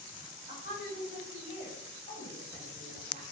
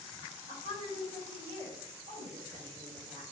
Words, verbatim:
one hundred fifty years. Oh, it's going to be like that.